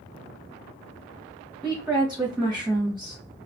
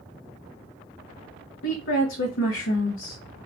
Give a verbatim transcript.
Sweetbreads with mushrooms.